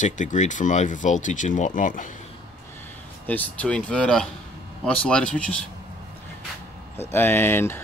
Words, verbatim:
protect the grid from over voltage and whatnot. There's the two inverter isolator switches, and